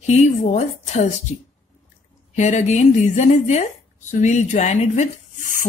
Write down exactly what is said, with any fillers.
He was thirsty. Here again reason is there. So we will join it with